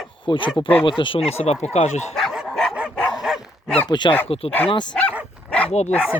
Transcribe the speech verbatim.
Хочу попробувати, що вони себе покажуть для початку тут у нас в області.